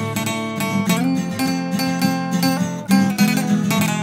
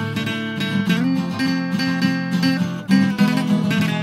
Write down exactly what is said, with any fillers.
(no speech)